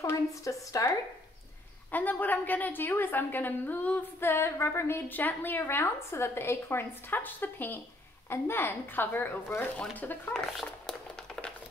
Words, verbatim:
coins to start. And then what I'm gonna do is I'm gonna move the Rubbermaid gently around so that the acorns touch the paint and then cover over onto the card.